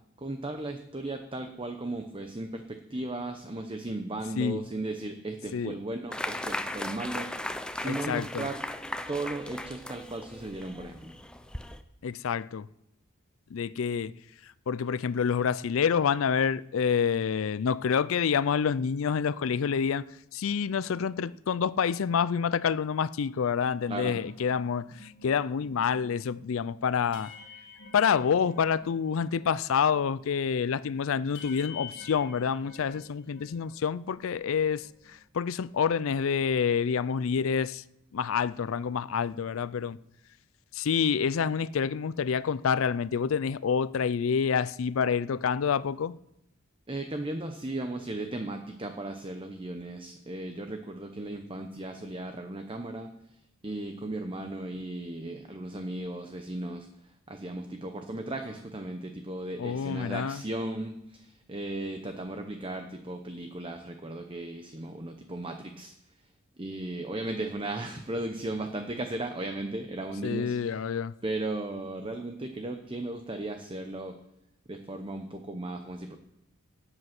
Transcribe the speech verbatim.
contar la historia tal cual como fue, sin perspectivas, vamos a decir, sin bandos, sí, sin decir este sí. fue el bueno, este fue el malo, sino mostrar todos los hechos tal cual sucedieron, por ejemplo. Exacto. De que, porque por ejemplo los brasileros van a ver, eh, no creo que digamos a los niños en los colegios le digan, sí, nosotros entre, con dos países más fuimos a atacar uno más chico, ¿verdad? ¿Entendés? Claro. Queda, muy, queda muy mal eso, digamos, para... para vos, para tus antepasados que lastimosamente no tuvieron opción, ¿verdad? Muchas veces son gente sin opción porque es porque son órdenes de, digamos, líderes más altos, rango más alto, ¿verdad? Pero sí, esa es una historia que me gustaría contar realmente. ¿Vos tenés otra idea así para ir tocando de a poco? Eh, cambiando así, vamos a decir, de temática para hacer los guiones. Eh, yo recuerdo que en la infancia solía agarrar una cámara y con mi hermano y algunos amigos, vecinos, hacíamos tipo cortometrajes justamente, tipo de oh, escenas de acción, eh, tratamos de replicar tipo películas, recuerdo que hicimos uno tipo Matrix, y obviamente es una producción bastante casera, obviamente, éramos sí, niños, obvio. Pero realmente creo que me gustaría hacerlo de forma un poco más, como si